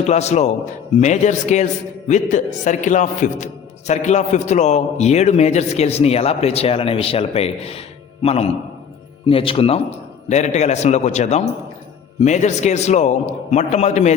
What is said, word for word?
క్లాస్లో major scales with circle of fifth circle of ఫిఫ్త్లో ఏడు major స్కేల్స్ని ఎలా ప్లే చేయాలనే విషయాలపై మనం నేర్చుకుందాం. డైరెక్ట్గా లెసన్లోకి వచ్చేద్దాం. మేజర్ స్కేల్స్లో మొట్టమొదటి మేజర్